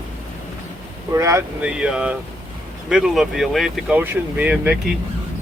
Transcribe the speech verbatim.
We're out in the uh, middle of the Atlantic Ocean, me and Nikki.